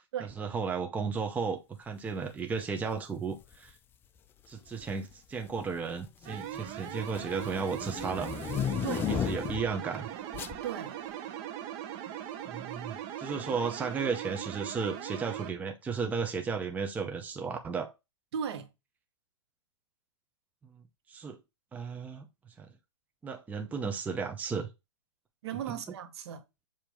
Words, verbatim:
但对，是后来我工作后，我看见了一个邪教徒，之之前见过的人，之之前见过的邪教徒要我自杀了，一直有异样感。对，就是说三个月前其实是邪教徒里面，就是那个邪教里面是有人死亡的。对，嗯，是呃，我想想，那人不能死两次。人不能死两次。